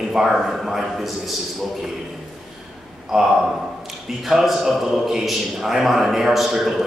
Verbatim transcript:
environment my business is located in. Um, because of the location, I'm on a narrow strip of